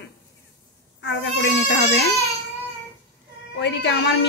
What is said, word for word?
আলাদা করে নিতে হবে। ওইদিকে আমার